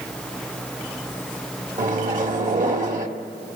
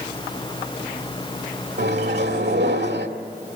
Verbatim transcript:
(no speech)